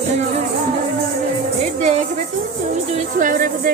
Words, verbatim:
देखबे तू छुआ